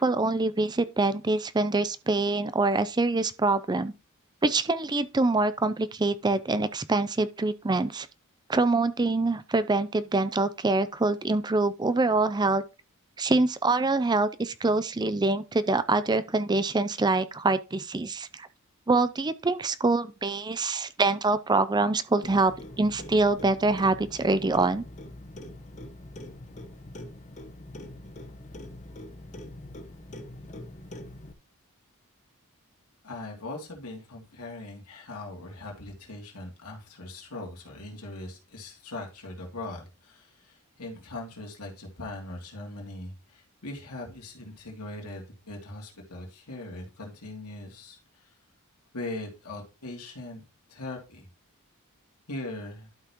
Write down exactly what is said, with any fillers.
people only visit dentists when there's pain or a serious problem, which can lead to more complicated and expensive treatments. Promoting preventive dental care could improve overall health since oral health is closely linked to the other conditions like heart disease. Well, do you think school based dental programs could help instill better habits early on? I've also been comparing how rehabilitation after strokes or injuries is structured abroad. In countries like Japan or Germany, rehab is integrated with hospital care and continues with outpatient therapy. Here,